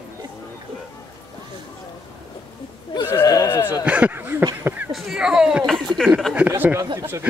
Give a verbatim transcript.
Wiesz,